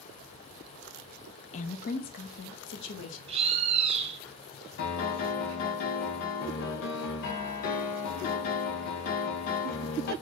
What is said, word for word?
And the prince got that situation.